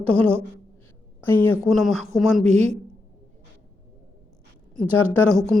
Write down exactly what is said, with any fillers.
তো হলো আইয়াকুনা মাহকুমান বিহি, যার দ্বারা হুকুম